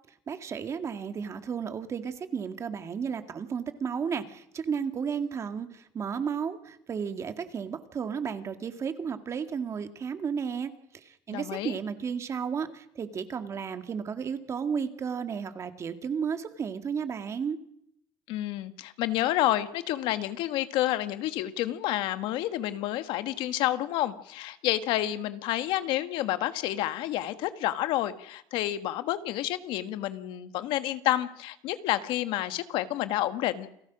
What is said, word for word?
Bác sĩ á bạn thì họ thường là ưu tiên các xét nghiệm cơ bản như là tổng phân tích máu nè, chức năng của gan thận, mỡ máu, vì dễ phát hiện bất thường đó bạn, rồi chi phí cũng hợp lý cho người khám nữa nè. Những cái Đồng xét ý. nghiệm mà chuyên sâu á thì chỉ cần làm khi mà có cái yếu tố nguy cơ nè, hoặc là triệu chứng mới xuất hiện thôi nha bạn. Ừm, mình nhớ rồi, nói chung là những cái nguy cơ hoặc là những cái triệu chứng mà mới thì mình mới phải đi chuyên sâu, đúng hông? Vậy thì mình thấy á, nếu như mà bác sĩ đã giải thích rõ rồi thì bỏ bớt những cái xét nghiệm thì mình vẫn nên yên tâm, nhất là khi mà sức khỏe của mình đã ổn định.